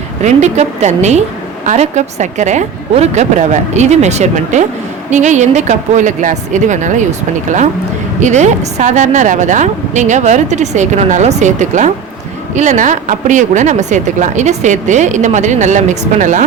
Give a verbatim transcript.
ரெண்டு கப் தண்ணி, அரை கப் சர்க்கரை, ஒரு கப் ரவை. இது மெஷர்மெண்ட்டு. நீங்கள் எந்த கப்போ இல்லை கிளாஸ் எது வேணாலும் யூஸ் பண்ணிக்கலாம். இது சாதாரண ரவை தான். நீங்கள் வறுத்துட்டு சேர்க்கணுன்னாலும் சேர்த்துக்கலாம், இல்லைனா அப்படியே கூட நம்ம சேர்த்துக்கலாம். இதை சேர்த்து இந்த மாதிரி நல்லா மிக்ஸ் பண்ணலாம்.